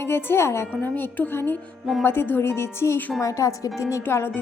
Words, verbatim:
গেছে আর এখন আমি একটুখানি মোমবাতি ধরিয়ে দিচ্ছি। এই সময়টা আজকের দিনে একটু আলো